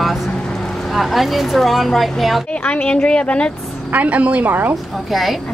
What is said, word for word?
Awesome. Uh, onions are on right now. Hey, I'm Andrea Bennett. I'm Emily Morrow. Okay.